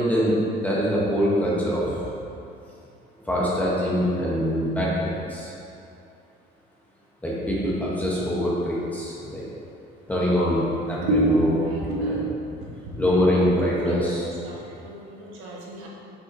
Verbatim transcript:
And then that is the whole culture of fast charging and batteries. Like people obsess over tricks, like turning on airplane mode and lowering brightness. Yeah, you know, charging